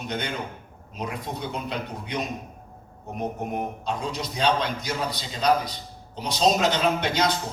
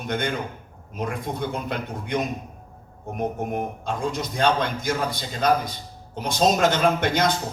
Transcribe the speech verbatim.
como refugio contra el turbión, como, como arroyos de agua en tierra de sequedades, como sombra de gran peñasco,